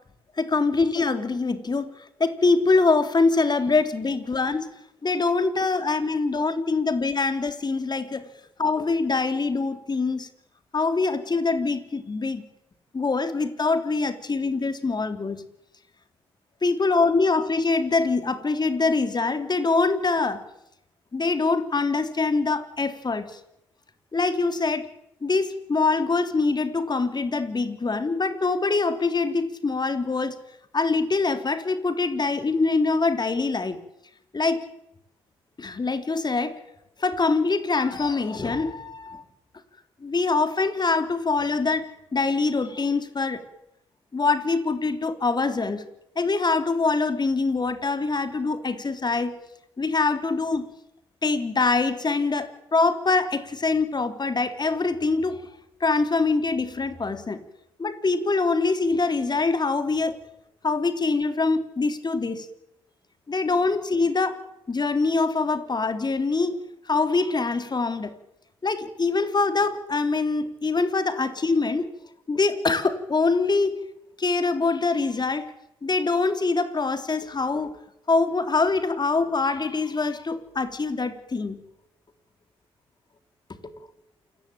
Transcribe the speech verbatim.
I completely agree with you. Like people who often celebrates big ones, they don't. Uh, I mean, don't think the behind the scenes, like uh, how we daily do things, how we achieve that big big goals without we achieving the small goals. People only appreciate the re- appreciate the result. They don't. Uh, they don't understand the efforts. Like you said, these small goals needed to complete that big one, but nobody appreciate these small goals or little efforts we put it di- in, in our daily life. Like like you said, for complete transformation, we often have to follow the daily routines for what we put it to ourselves. Like we have to follow drinking water, we have to do exercise, we have to do take diets and uh, proper exercise and proper diet, everything to transform into a different person. But people only see the result, how we how we change from this to this. They don't see the journey of our pa- journey, how we transformed. Like even for the I mean even for the achievement, they only care about the result. They don't see the process, how how how it how hard it is was to achieve that thing.